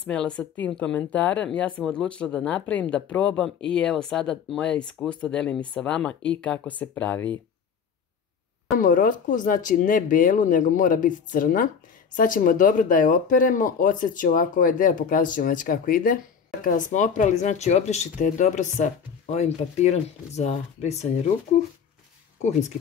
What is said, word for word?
nasmijala sa tim komentarem. Ja sam odlučila da napravim, da probam i evo sada moje iskustvo delim i sa vama i kako se pravi. Imamo rotku, znači ne belu, nego mora biti crna. Sad ćemo dobro da je operemo. Odsjeću ovako ovaj deo, pokazat ću vam već kako ide. Kada smo oprali, znači obrišite je dobro sa ovim papirom za brisanje ruku. Kuhinski